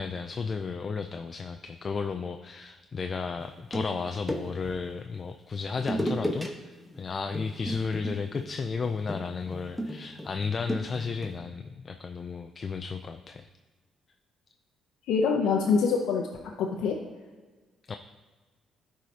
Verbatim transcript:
대한 소득을 올렸다고 생각해. 그걸로 뭐 내가 돌아와서 뭐를 뭐 굳이 하지 않더라도 그냥 아, 이 기술들의 끝은 이거구나 라는 걸 안다는 사실이 난 약간 너무 기분 좋을 것 같아. 이러면 전제 조건을 좀 바꿔도 돼? 어?